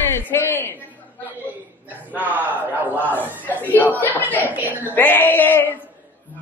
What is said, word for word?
ten. Nah, y'all wild. Keep dipping it. Base.